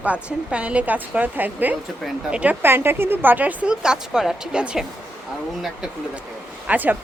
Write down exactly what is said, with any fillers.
পাচ্ছেন প্যানেলে কাজ করা থাকবে। এটা প্যান্টটা কিন্তু বাটার সিল্ক কাজ করা, ঠিক আছে। আর অন্য একটা খুলে দেখাই। আচ্ছা,